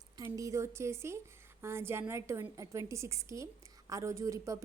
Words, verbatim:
and ఇది వచ్చేసి జనవరి twenty twenty సిక్స్కి ఆ రోజు రిపబ్లిక్